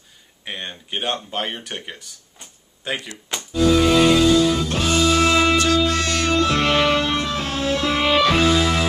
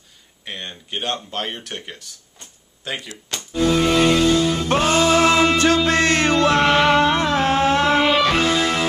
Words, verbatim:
and get out and buy your tickets. Thank you. Born to be wild.